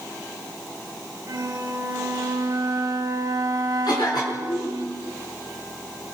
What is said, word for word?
(no speech)